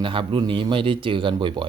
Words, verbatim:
นะครับรุ่นนี้ไม่ได้เจอกันบ่อย